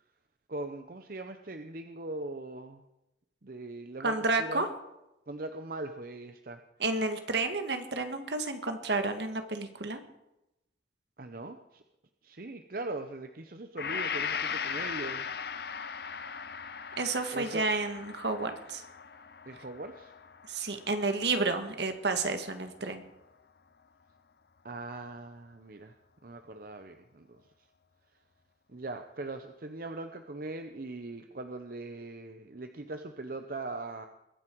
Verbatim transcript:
con, ¿cómo se llama este gringo de la ¿Con vuelta Draco? final? Con Draco Malfoy, ahí está. En el tren, en el tren nunca se encontraron en la película. Ah, ¿no? S- Sí, claro, se quiso hacer su amigo, quería se junte con ellos. Eso O fue eso, ya en Hogwarts. ¿en Hogwarts? Sí, en el libro eh, pasa eso en el tren. Ah, mira, no me acordaba bien, entonces. Ya, pero tenía bronca con él y cuando le, le quita su pelota